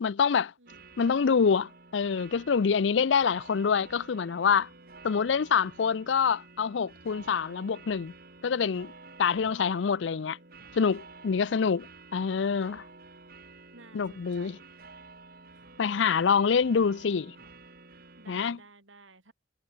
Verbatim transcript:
มันต้องแบบมันต้องดูอ่ะเออก็สนุกดีอันนี้เล่นได้หลายคนด้วยก็คือเหมือนนะว่าสมมติเล่นสามคนก็เอาหกคูณสามแล้วบวกหนึ่งก็จะเป็นการที่ต้องใช้ทั้งหมดอะไรเงี้ยสนุกอันนี้ก็สนุกเออสนุกดีไปหาลองเล่นดูสินะ